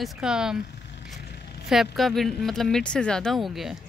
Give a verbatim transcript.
इसका फैब का मतलब मिड से ज़्यादा हो गया है।